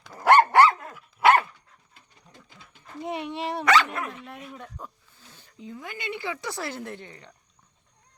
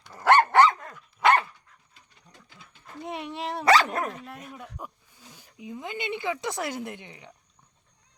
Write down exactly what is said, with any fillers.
ഇങ്ങനെ എല്ലാവരും കൂടെ ഇവൻ എനിക്ക് ഒറ്റ സൈഡും തരുകയില്ല.